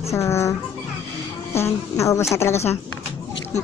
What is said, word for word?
So, ayan, naubos na talaga siya.